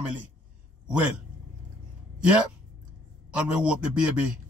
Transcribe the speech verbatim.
family well. Yeah? And we hope the baby